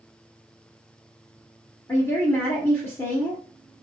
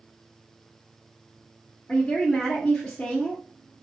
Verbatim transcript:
Are you very mad at me for saying it?